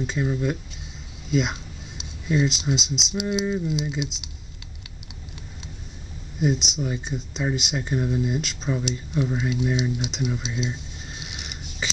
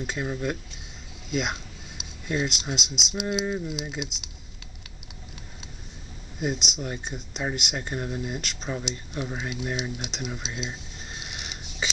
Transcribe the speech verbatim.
camera, but yeah, here it's nice and smooth, and it gets, it's like a thirty-second of an inch probably overhang there, and nothing over here.